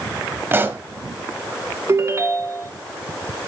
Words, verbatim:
(no speech)